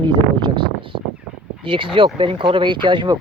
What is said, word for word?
lider olacaksınız. Diyeceksiniz yok benim korumaya ihtiyacım yok.